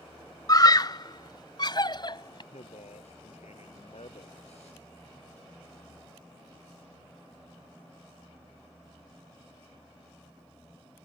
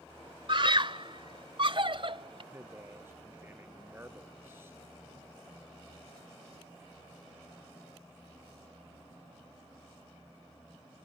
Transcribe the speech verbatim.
Football and marble.